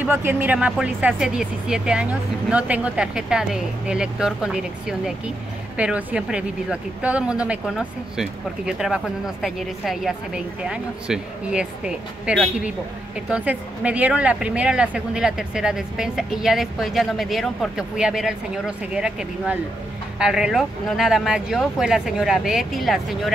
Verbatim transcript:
Vivo aquí en Miramápolis hace diecisiete años, no tengo tarjeta de, de lector con dirección de aquí, pero siempre he vivido aquí. Todo el mundo me conoce, sí, porque yo trabajo en unos talleres ahí hace veinte años, sí, y este, pero aquí vivo. Entonces me dieron la primera, la segunda y la tercera despensa, y ya después ya no me dieron porque fui a ver al señor Oseguera que vino al, al reloj, no nada más yo, fue la señora Betty, la señora